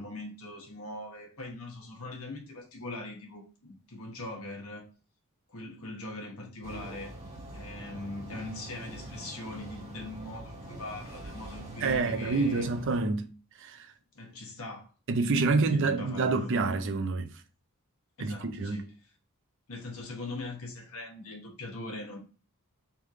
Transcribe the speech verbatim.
momento si muove, poi non so, sono ruoli talmente particolari, tipo, tipo Joker, quel, quel Joker in particolare, ehm, è un insieme di espressioni, di, del modo in cui parla, del modo in cui Eh, replica, capito, e esattamente. eh, ci sta, È difficile anche da, riesce a da fare quello che... doppiare, secondo me. È Esatto, difficile. sì. Nel senso, secondo me, anche se rende il doppiatore, non,